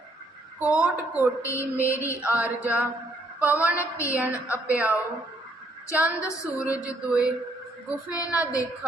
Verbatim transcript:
ਕੋਟ ਕੋਟੀ ਮੇਰੀ ਆਰਜ਼ਾ ਪਵਨ ਪੀਣ ਅਪਿਆਓ, ਚੰਦ ਸੂਰਜ ਦੁਏ ਗੁਫੇ ਨ ਦੇਖਾ।